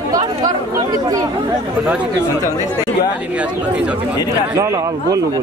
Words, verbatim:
ल ल अब बोल्नु